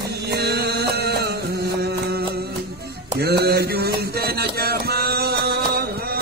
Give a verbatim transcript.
Ya junta na jama